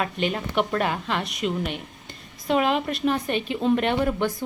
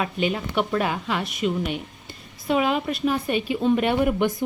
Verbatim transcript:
फाटलेला कपडा हा शिवू नये. सोळावा प्रश्न असा आहे की उंबऱ्यावर बसून